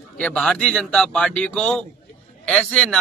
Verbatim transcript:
कि भारतीय जनता पार्टी को ऐसे